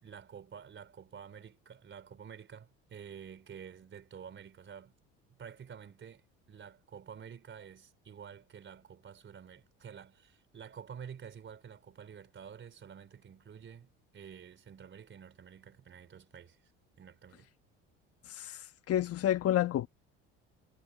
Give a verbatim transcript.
la Copa, la Copa América, la Copa América, eh, que es de toda América. O sea, prácticamente la Copa América es igual que la Copa Suramérica, que la, la Copa América es igual que la Copa Libertadores, solamente que incluye eh, Centroamérica y Norteamérica, que apenas hay dos países en Norteamérica. ¿Qué sucede con la Copa?